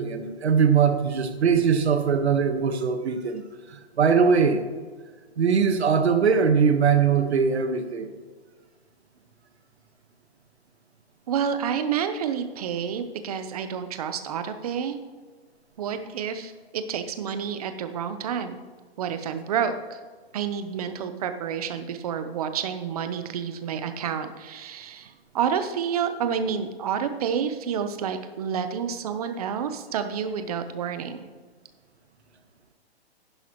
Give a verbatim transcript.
And every month, you just brace yourself for another emotional beating. By the way, do you use autopay or do you manually pay everything? Well, I manually pay because I don't trust autopay. What if it takes money at the wrong time? What if I'm broke? I need mental preparation before watching money leave my account. Auto feel, oh, I mean, auto pay feels like letting someone else stub you without warning.